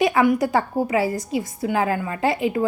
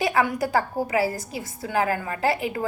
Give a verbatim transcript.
అంత తక్కువ ప్రైజెస్కి ఇస్తున్నారనమాట. ఎటువంటి